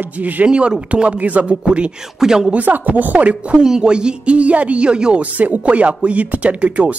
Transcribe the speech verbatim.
gije niba ari ubutumwa bwiza bw'ukuri kugira ngo buzakubohore ku ngoyi iyo ari yo yose uko yakwiyita icyo ari cyo cyose.